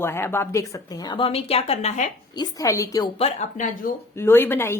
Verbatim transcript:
हुआ है। अब आप देख सकते हैं। अब हमें क्या करना है, इस थैली के ऊपर अपना जो लोई बनाई